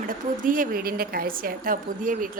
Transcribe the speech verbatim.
നമ്മുടെ പുതിയ വീടിൻ്റെ കാഴ്ച കേട്ടോ. പുതിയ വീട്ടിൽ